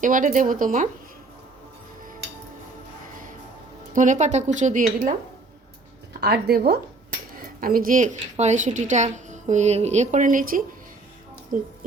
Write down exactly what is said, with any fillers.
এবারে দেব তোমার ধনে পাতা কুচো দিয়ে দিলাম, আর দেব আমি যে কড়াইশুঁটিটা ইয়ে করে নিয়েছি